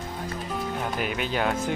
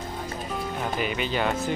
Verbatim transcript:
À, thì bây giờ sư